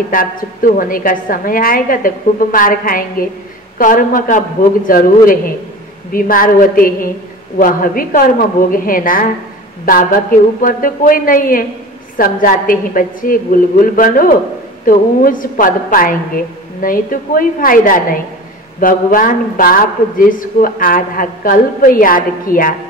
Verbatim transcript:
किताब चुकतू होने का समय आएगा तो खूब मार खाएंगे। कर्म का भोग जरूर है, बीमार होते हैं वह भी कर्म भोग है ना। बाबा के ऊपर तो कोई नहीं है, समझाते हैं बच्चे गुलगुल बनो तो ऊंच पद पाएंगे, नहीं तो कोई फायदा नहीं। भगवान बाप जिसको आधा कल्प याद किया